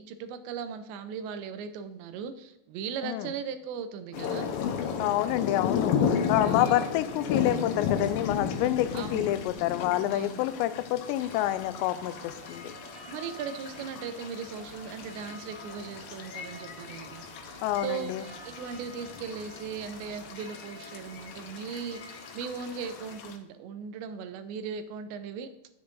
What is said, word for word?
చుట్టుపక్కల మన ఫ్యామిలీ వాళ్ళు ఎవరైతే ఉన్నారో వీళ్ళ రచ్చ హ్మ్. అనేది ఎక్కువవుతుంది గదా! అవునండి. అవును. ఆ! మా భర్త ఎక్కువ ఫీల్ అయిపోతారు కదండీ! మా హస్బెండ్ ఎక్కువ ఫీల్ అవును. అయిపోతారు. వాళ్ళ అవును. వైపోలకి పెట్టకపోతే ఇంకా ఆయన కోపమొచ్చేస్తుంది. మరి ఇక్కడ చూస్తున్నట్టయితే మీరు సోషల్ అంటే డాన్స్‌లు ఎక్కువగా చేస్తూ ఉంటారని చెప్పారు కదా! సో, అవునండి. ఇటువంటివి తీసుకెళ్ళేసి అంటే ఎఫ్‌బీలో పోస్ట్ చేయడం అంటే మీ మీ ఓన్‌గా అకౌంట్ ఉంట ఉండడం వల్ల మీరు అకౌంట్ అనేవి